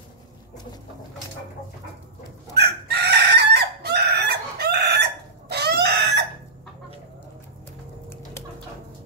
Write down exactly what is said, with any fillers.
(no speech)